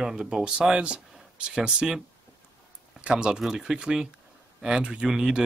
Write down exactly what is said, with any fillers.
on the both sides. As you can see, it comes out really quickly, and you need